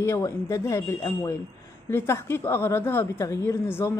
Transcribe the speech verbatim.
وإمدادها بالأموال لتحقيق أغراضها بتغيير نظام